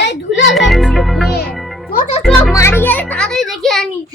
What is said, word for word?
ধুলা লাগছে ছোট ছোট মারিয়ে তাড়াতাড়ি দেখে আনি।